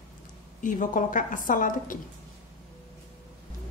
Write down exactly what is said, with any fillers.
E vou colocar a salada aqui.